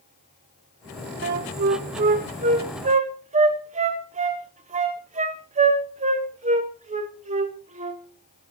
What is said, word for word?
(no speech)